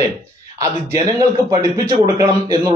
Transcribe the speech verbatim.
അത് ജനങ്ങൾക്ക് പഠിപ്പിച്ചു കൊടുക്കണം എന്നുള്ള